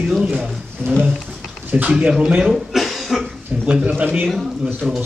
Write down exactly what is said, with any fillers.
La señora Cecilia Romero, se encuentra también nuestro